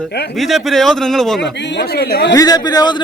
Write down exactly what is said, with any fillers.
B J P Yojana നിങ്ങൾ പോകുന്നത് B J P Yojana